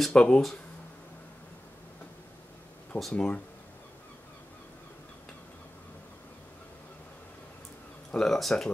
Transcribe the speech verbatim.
Bubbles. Pour some more. I'll let that settle.